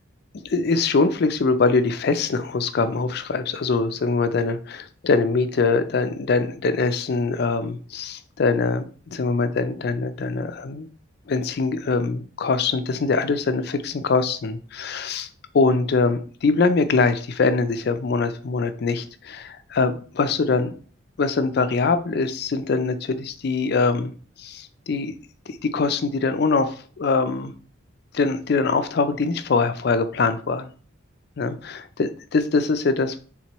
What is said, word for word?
I ist schon flexibel, weil du die festen Ausgaben aufschreibst. Also, sagen wir mal, deine deine Miete, dein dein dein Essen, ähm, deine sagen wir mal, dein deine deine, ähm, Benzin ähm, Kosten, das sind ja alles deine fixen Kosten. Und, ähm, die bleiben ja gleich, die verändern sich ja Monat für Monat nicht. Ähm, was du dann was dann variabel ist, sind dann natürlich die, ähm die die die Kosten, die dann unauf ähm, die dann die dann auftauchen, die nicht vorher vorher geplant waren, ne? D das das ist ja das